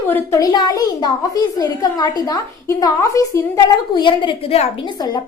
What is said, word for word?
ஒரு தொழிலாளி இந்த ஆபீஸ்ல இருக்கங்காட்டி தான் இந்த ஆபீஸ் இந்த அளவுக்கு உயர்ந்திருக்குது அப்படின்னு சொல்ல